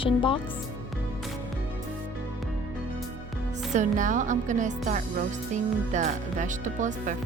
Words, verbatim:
box. So now I'm gonna start roasting the vegetables, but